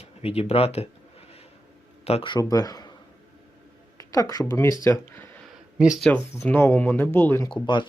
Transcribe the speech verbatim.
відібрати так, щоб так, щоб місця, місця в новому не було інкубатора.